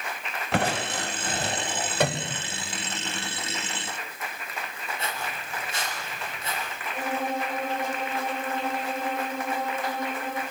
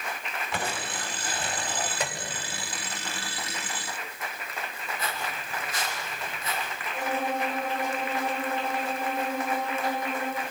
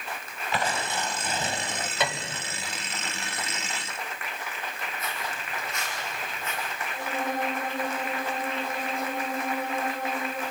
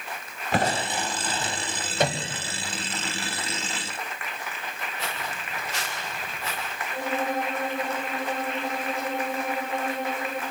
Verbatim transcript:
(no speech)